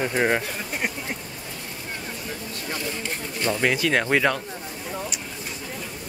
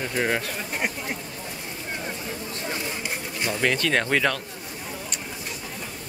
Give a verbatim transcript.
这是老兵纪念徽章。